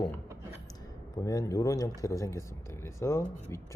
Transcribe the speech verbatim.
보면 이런 형태로 생겼습니다. 그래서 위쪽